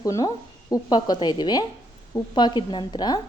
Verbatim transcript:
Spoon ಉಪ್ಪು ಹಾಕೋತಾ ಇದ್ದೀವಿ. ಉಪ್ಪು ಹಾಕಿದ ನಂತರ